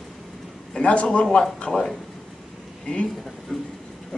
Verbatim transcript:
And that's a little like Clay. He